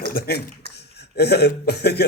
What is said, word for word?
Thank you.